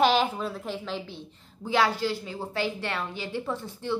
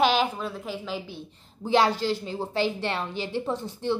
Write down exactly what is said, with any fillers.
past, whatever the case may be. We got judgment. We're face down. Yeah, this person still